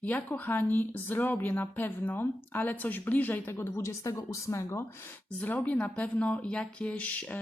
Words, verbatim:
Ja, kochani, zrobię na pewno, ale coś bliżej tego dwudziestego ósmego, zrobię na pewno jakieś